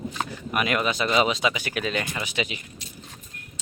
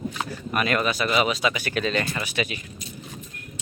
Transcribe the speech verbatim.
आणि बघा सगळं अवस्था कशी केलेली आहे रस्त्याची.